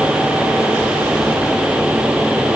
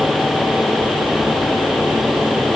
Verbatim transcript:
(no speech)